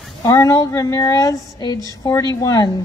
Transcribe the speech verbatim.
Arnold Ramirez, age forty-one.